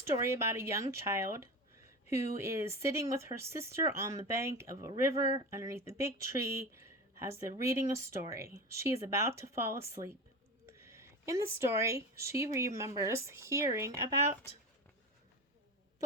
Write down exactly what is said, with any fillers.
story about a young child who is sitting with her sister on the bank of a river underneath a big tree as they're reading a story. She is about to fall asleep. In the story, she remembers hearing about